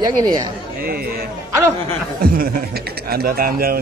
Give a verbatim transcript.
Yang ini ya? Iya. Aduh. Anda tanjau.